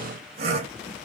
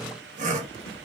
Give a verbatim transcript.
(no speech)